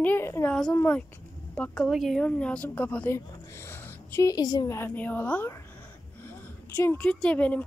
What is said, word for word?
Şimdi lazım bak. Bakkala geliyorum, lazım kapatayım. Çünkü izin vermiyorlar. Çünkü de benim